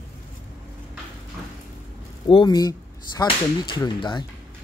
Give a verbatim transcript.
오미 사 점 이 킬로그램입니다.